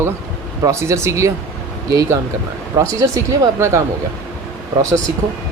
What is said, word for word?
होगा, प्रोसीजर सीख लिया, यही काम करना है। प्रोसीजर सीख लिया, अपना काम हो गया। प्रोसेस सीखो,